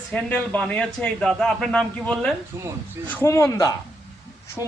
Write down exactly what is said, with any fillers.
Sandal বানিয়েছে এই দাদা। আপনার নাম কি বললেন? সুমন। সুমন দা।